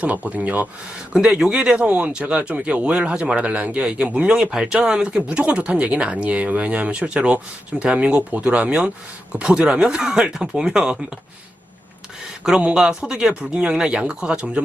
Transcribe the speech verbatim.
없거든요. 근데 여기에 대해서 제가 좀 이렇게 오해를 하지 말아달라는 게, 이게 문명이 발전하면서 그게 무조건 좋다는 얘기는 아니에요. 왜냐하면 실제로 지금 대한민국 보드라면, 그 보드라면? 일단 보면, 그런 뭔가 소득의 불균형이나 양극화가 점점